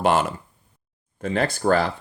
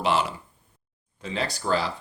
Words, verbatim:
bottom. The next graph